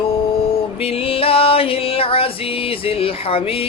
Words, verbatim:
بالله العزيز الحميد